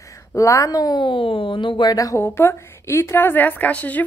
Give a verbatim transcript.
lá no, no guarda-roupa e trazer as caixas de